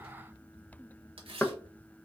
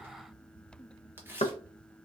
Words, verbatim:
(no speech)